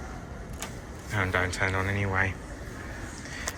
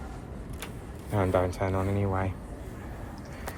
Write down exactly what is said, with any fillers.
Oh, don't turn on anyway.